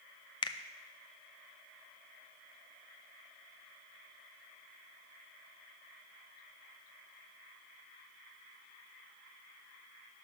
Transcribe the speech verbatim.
(no speech)